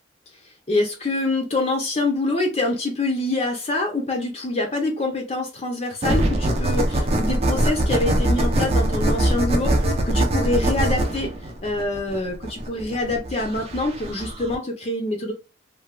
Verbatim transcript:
Et est-ce que, mmh, ton ancien boulot était un petit peu lié à ça ou pas du tout? Il y a pas des compétences transversales que tu peux ou des process qui avaient été mis en place dans ton ancien boulot que tu pourrais réadapter, heu, que tu pourrais réadapter à maintenant pour justement te créer une méthode